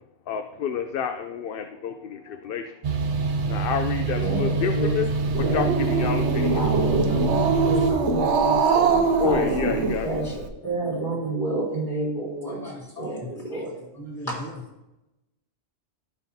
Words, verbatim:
uh, pull us out and we won't have to go through the tribulation. Now, I read that a little differently, but y'all give me y'all opinion. Go ahead, yeah, you got it. That alone will enable one to stand before.